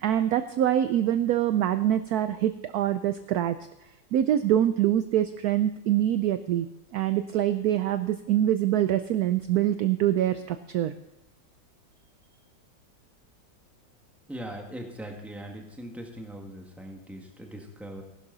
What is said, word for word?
and that's why even the magnets are hit or the scratched, they just don't lose their strength immediately, and it's like they have this invisible resilience built into their structure. Yeah, exactly. And it's interesting how the scientists discover